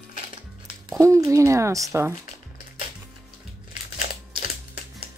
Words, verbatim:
Cum vine asta?